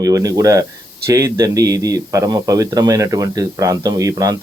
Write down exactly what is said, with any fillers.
ఇవన్నీ కూడా చేయొద్దండి. ఇది పరమ పవిత్రమైనటువంటి ప్రాంతం. ఈ ప్రాంతం